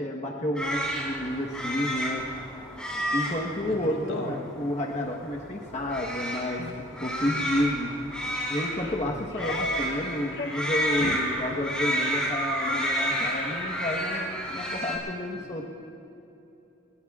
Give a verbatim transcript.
bateu muito nesse livro, né? Enquanto o outro, o Ragnarok, mais pensável, mais construído. E enquanto o Laço só é bacana, o Agora Vermelha tá melhorando, e vai na porrada também no soco.